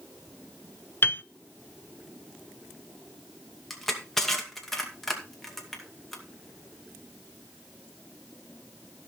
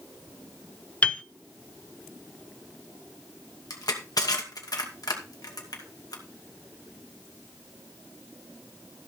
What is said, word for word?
(no speech)